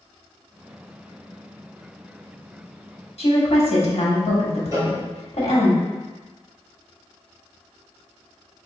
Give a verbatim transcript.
She requested to have a book of the play, but Elliot